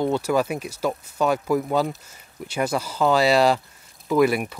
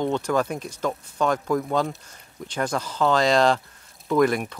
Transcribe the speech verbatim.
water, I think it's dot five point one, which has a higher boiling point.